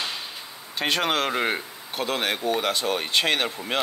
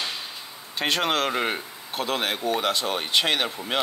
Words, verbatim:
텐셔너를 걷어내고 나서 이 체인을 보면